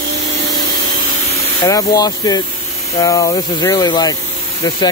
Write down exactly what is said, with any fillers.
And I've washed it, uh, this is really like the second